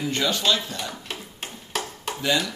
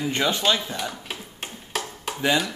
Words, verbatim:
And just like that, then